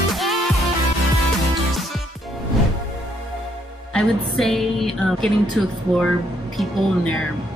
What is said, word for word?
I would say uh, getting to explore people and their